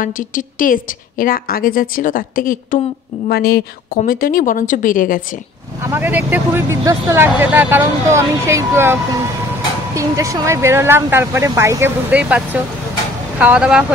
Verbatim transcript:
Quantity test এরা আগে যাচ্ছিল তার থেকে একটু মানে কমে তো নি, বরঞ্চ বেড়ে গেছে। আমাকে দেখতে খুবই বিধ্বস্ত লাগছে, তার কারণ তো আমি সেই তিনটের সময় বেরোলাম, তারপরে বাইকে বুঝতেই পারছো খাওয়া দাওয়া